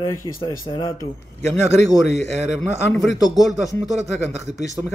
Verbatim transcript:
Έχει στα αριστερά του. Για μια γρήγορη έρευνα, αν βρει τον Gold, ας πούμε, τώρα τι θα κάνει, θα χτυπήσει το μηχανάκι.